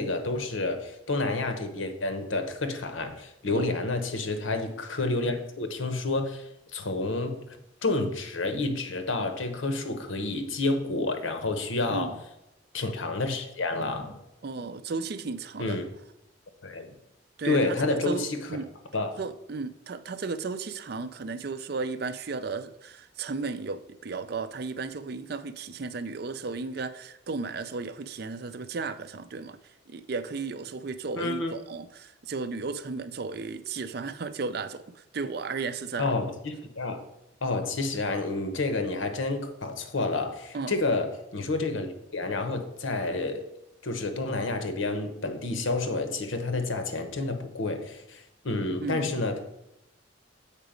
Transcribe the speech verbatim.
这个都是东南亚这边的特产。榴莲呢，其实它一棵榴莲树，听说从种植一直到这棵树可以结果，然后需嗯，要挺长的时间了。哦，周期挺长的。嗯，对，对，对，它的它这个周，周期可嗯，长了。周，嗯，它它这个周期长，可能就是说一般需要的成本有比较高，它一般就会应该会体现在旅游的时候，应该购买的时候也会体现在它这个价格上，对吗？也也可以有时候会作为一嗯，种就旅游成本作为计算，就那种，对我而言是这样。哦，其实啊，哦，其实啊，你这个你还真搞错了。这嗯个你说这个榴莲，然后在就是东南亚这边本地销售，其实它的价钱真的不贵。嗯，但嗯是呢。